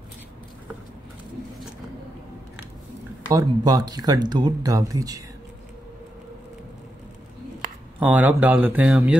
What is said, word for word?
और बाकी का दूध डाल दीजिए। और अब डाल देते हैं हम ये